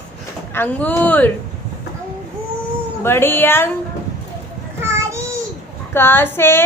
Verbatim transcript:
अंगूर, बड़ी अंग क से